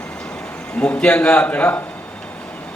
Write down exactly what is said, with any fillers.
ముఖ్యంగా అక్కడ